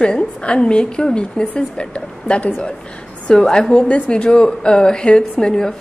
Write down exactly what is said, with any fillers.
strengths and make your weaknesses better. That is all. So I hope this video uh, helps many of